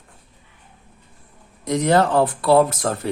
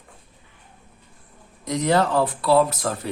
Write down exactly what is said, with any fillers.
Area of curved surface.